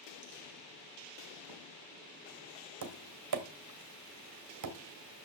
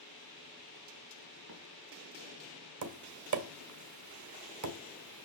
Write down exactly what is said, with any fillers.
(no speech)